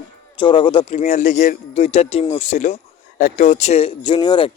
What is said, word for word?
চৌরাগোদা premier লিগের দুইটা team উঠছিল, একটা হচ্ছে জুনিয়র,